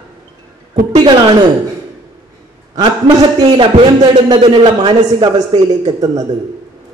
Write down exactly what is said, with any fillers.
കുട്ടികളാണ് ആത്മഹത്യയിൽ അഭയം തേടുന്നതിനുള്ള മാനസികാവസ്ഥയിലേക്ക് എത്തുന്നത്.